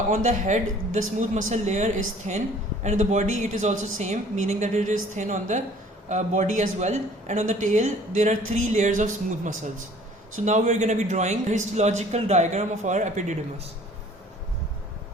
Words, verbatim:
On the head, the smooth muscle layer is thin, and the body it is also same, meaning that it is thin on the uh, body as well. And on the tail, there are three layers of smooth muscles. So now we are going to be drawing a histological diagram of our epididymis.